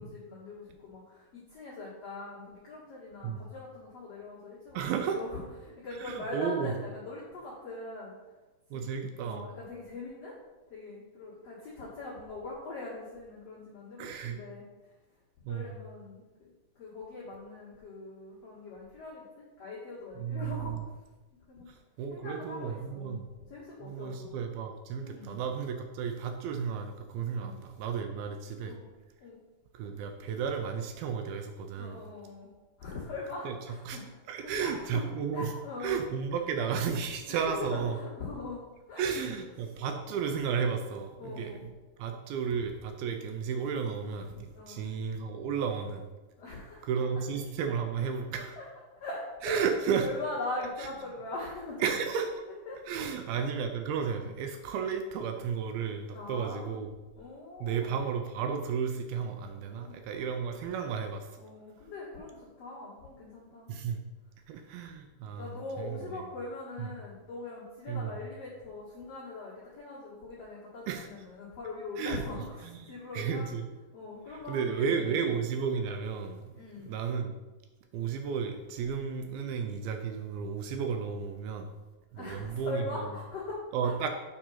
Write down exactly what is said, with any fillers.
집 만들고 싶고 막 이 층에서 약간 미끄럼틀이나 음. 버즈 같은 거 타고 내려와서 일 층으로 그러니까 그런 말도 안 되는 약간 놀이터 같은 오 재밌겠다. 약간 되게 재밌는? 되게 그런 그러니까 집 자체가 뭔가 오락거리가 될 수 있는 그런 집 만들고 싶은데 그러려면 그, 그 거기에 맞는 그 그런 게 많이 필요하겠지? 아이디어도 많이 필요하고 오 그래도 한번 재밌을 것 같아. 시도해봐. 재밌겠다. 나 근데 갑자기 밧줄 생각하니까 그거 생각난다. 나도 옛날에 집에 그 내가 배달을 많이 시켜 먹을 때가 있었거든. 어... 설마? 근데 자꾸 자꾸 문 밖에 나가는 게 귀찮아서 밧줄을 생각을 해봤어. 이렇게 밧줄을 밧줄에 이렇게 음식 올려놓으면 이렇게 징 하고 올라오는 그런 시스템을 한번 해볼까? 얼마나 나랑 유치했던 거야? 아니면 약간 그런 생각. 에스컬레이터 같은 거를 놔둬가지고 아. 내 방으로 바로 들어올 수 있게 하면 안 되나? 약간 이런 거 생각만 해봤어. 어, 근데 그럼 좋다. 그럼 괜찮다. 아, 너 오십억 벌면은 너 그냥 집에다가 음. 엘리베이터 중간에다 이렇게 딱 해가지고 거기다 그냥 갖다 주면 바로 위로 올라서 집으로 그치. 어, 근데 왜, 왜 오십억이냐면 음. 나는 오십억을 지금 은행 이자 기준으로 오십억을 넣어놓으면 연봉이 어 딱